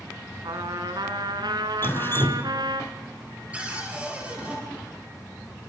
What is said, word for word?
(no speech)